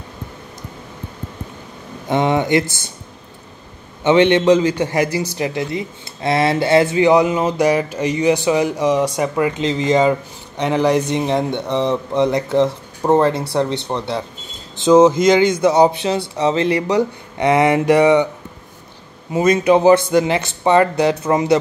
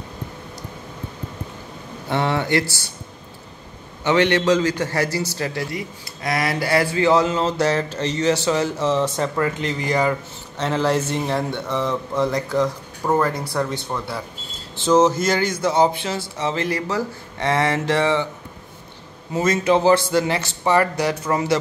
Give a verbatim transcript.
uh, it's available with a hedging strategy. And as we all know that uh, U S Oil uh, separately we are analyzing and uh, uh, like uh, providing service for that. So here is the options available, and uh, moving towards the next part, that from the